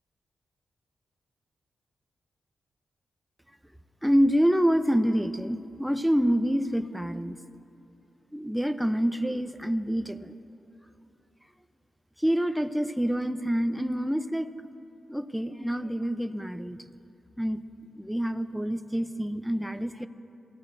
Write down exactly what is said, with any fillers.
And do you know what's underrated? Watching movies with parents. Their commentary is unbeatable. Hero touches heroine's hand, and mom is like, okay, now they will get married. And we have a police chase scene, and dad is like,